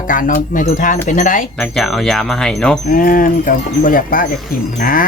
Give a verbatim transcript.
อาการน้องเมตุธาเป็นอะไรหลังจากเอายามาให้เนาะอืมก็บ่อยากป้าอยากถิ่มนะ